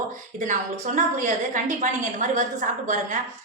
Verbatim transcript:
இது நான் உங்களுக்கு சொன்னால் புரியாது. கண்டிப்பாக நீங்கள் இந்த மாதிரி வறுத்து சாப்பிட்டு பாருங்கள்.